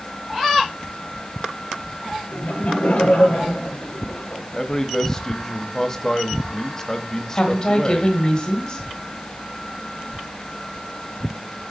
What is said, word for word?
Every vestige of hostile fleets had been swept away. Haven't I given reasons?